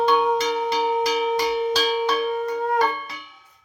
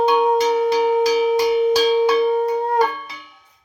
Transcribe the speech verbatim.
(no speech)